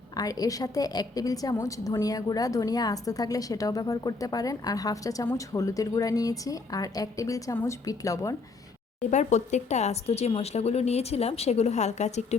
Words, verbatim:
আর এর সাথে এক টেবিল চামচ ধনিয়া গুঁড়া, ধনিয়া আস্ত থাকলে সেটাও ব্যবহার করতে পারেন। আর হাফ চা চামচ হলুদের গুঁড়া নিয়েছি আর এক টেবিল চামচ বিট লবণ। এবার প্রত্যেকটা আস্ত যে মশলাগুলো নিয়েছিলাম সেগুলো হালকা একটু